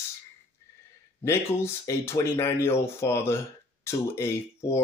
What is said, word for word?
Nichols, a twenty-nine-year-old father to a four